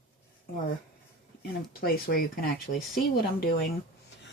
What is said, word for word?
or in a place where you can actually see what I'm doing.